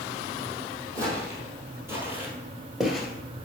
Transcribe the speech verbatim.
(no speech)